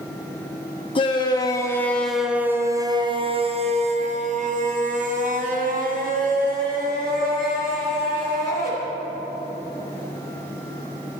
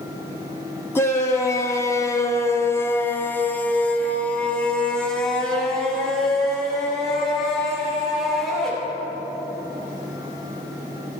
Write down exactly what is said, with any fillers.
(no speech)